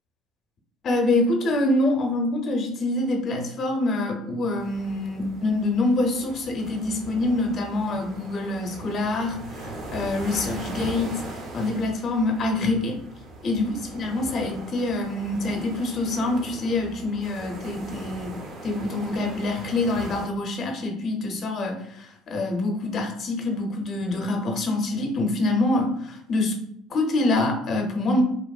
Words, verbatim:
Heu, beh, écoute, heu, non, en fin de compte, heu, j'utilisais des plateformes, heu, où, hem, de de nombreuses sources étaient disponibles, notamment, heu, Google Scholar, heu, ResearchGate, enfin des plateformes agréées et du coup, s finalement, ça a été, hem, ça a été plutôt simple. Tu sais, heu, tu mets, heu, tes tes tes ton vocabulaire clé dans les barres de recherche et puis il te sort, heu heu, beaucoup d'articles, beaucoup de de rapports scientifiques donc finalement, heu, de ce côté-là, heu, pour moi